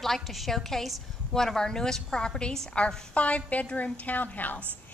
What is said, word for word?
I'd like to showcase one of our newest properties, our five-bedroom townhouse.